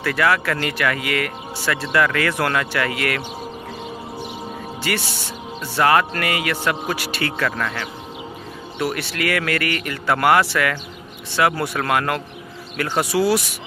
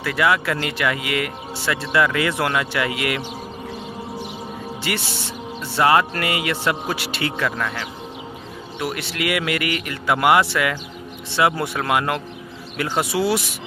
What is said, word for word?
इल्तिजा करनी चाहिए, सजदा रेज़ होना चाहिए जिस ज़ात ने ये सब कुछ ठीक करना है। तो इसलिए मेरी इल्तमास है सब मुसलमानों बिलखसूस